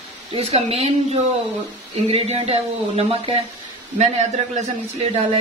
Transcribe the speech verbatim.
तो इसका मेन जो इंग्रेडिएंट है वो नमक है। मैंने अदरक लहसुन इसलिए डाला है